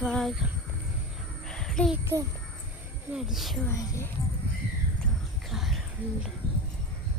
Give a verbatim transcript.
അവിടെയൊക്കെ അടിച്ചു വാരി നോക്കാറുണ്ട്.